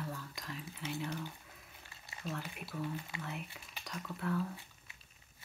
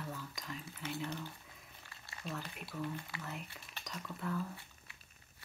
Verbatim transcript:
a long time, and I know a lot of people like Taco Bell.